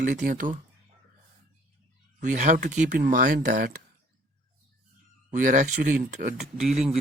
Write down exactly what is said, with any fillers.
लेती हैं तो we have to keep in mind that we are actually dealing with